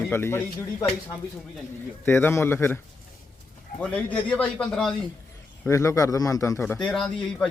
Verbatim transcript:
ਪਲੀ ਬੜੀ ਜੁੜੀ ਭਾਈ ਸਾਂਭੀ ਸੁੰਭੀ ਜਾਂਦੀ ਜੀ। ਤੇ ਇਹਦਾ ਮੁੱਲ ਫਿਰ ਮੁੱਲ ਵੀ ਦੇ ਦਈਏ ਭਾਈ ਪੰਦਰਾਂ ਦੀ। ਵੇਖ ਲਓ ਕਰ ਦੋ ਮਨ ਤਾਂ ਥੋੜਾ ਤੇਰਾਂ ਦੀ ਹੈ ਭਾਈ।